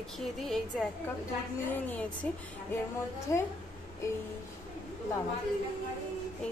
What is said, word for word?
দেখিয়ে দিই, এই যে এক কাপ দুধ নিয়ে নিয়েছি, এর মধ্যে এই দাঁড়া এই